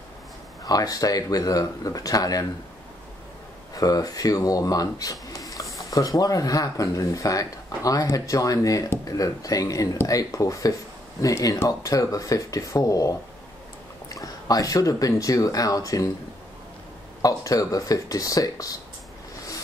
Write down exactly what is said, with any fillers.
I stayed with the, the battalion for a few more months, because what had happened, in fact, I had joined the, the thing in April in October fifty-four. I should have been due out in October fifty-six.